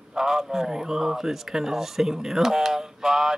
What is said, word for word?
Alright, all of it's kind of the same now.